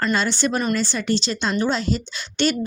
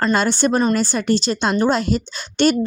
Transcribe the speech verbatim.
अनारसे बनवण्यासाठीचे तांदूळ आहेत ते